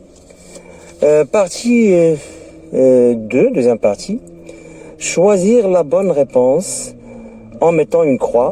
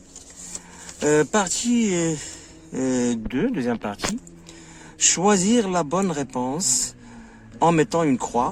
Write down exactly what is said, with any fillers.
Euh, partie euh, deux, deuxième partie. Choisir la bonne réponse en mettant une croix.